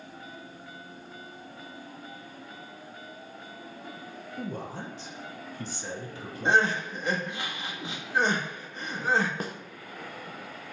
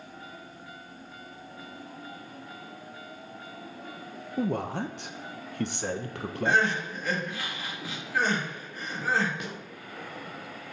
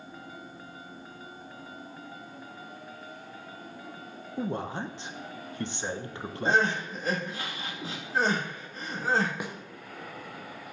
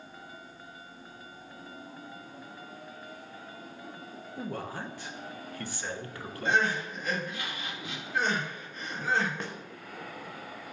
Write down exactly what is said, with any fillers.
What? He said, perplexed.